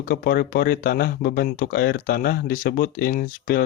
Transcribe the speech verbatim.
ke pori-pori tanah berbentuk air tanah disebut infiltrasi.